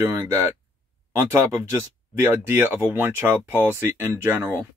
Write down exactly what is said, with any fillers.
doing that, on top of just the idea of a one-child policy in general.